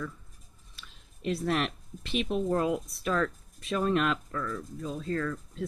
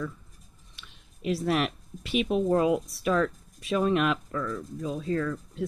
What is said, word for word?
is that people will start showing up, or you'll hear